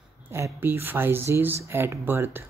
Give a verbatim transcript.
Epiphyses at birth.